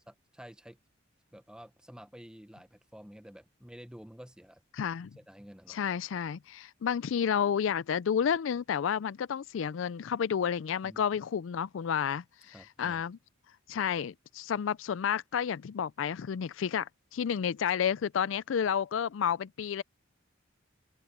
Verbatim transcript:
ใช่ใช้แบบว่าสมัครไปหลายแพลตฟอร์มอย่างเงี้ยแต่แบบไม่ได้ดูมันก็เสียค่ะเสียดายเงินอ่ะเนาะใช่ใช่บางทีเราอยากจะดูเรื่องนึงแต่ว่ามันก็ต้องเสียเงินเข้าไปดูอะไรเงี้ยมันก็ไม่คุ้มเนาะคุณว่าอ่าครับใช่ใช่สำหรับส่วนมากก็อย่างที่บอกไปก็คือ Netflix อะที่หนึ่งในใจเลยคือตอนนี้คือเราก็เหมาเป็นปีเลย